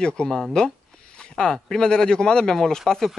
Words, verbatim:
radiocomando. Ah, prima del radiocomando abbiamo lo spazio